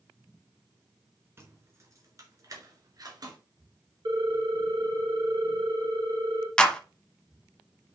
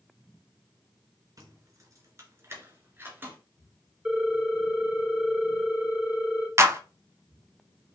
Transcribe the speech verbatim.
(no speech)